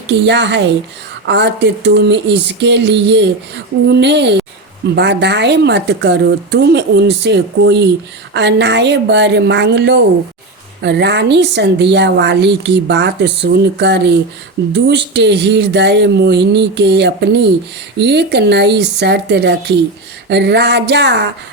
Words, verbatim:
किया है और तुम इसके लिए उन्हें बाधाएं मत करो। तुम उनसे कोई अनाय वर मांग लो। रानी संध्यावाली की बात सुनकर दुष्ट हृदय मोहिनी के अपनी एक नई शर्त रखी। राजा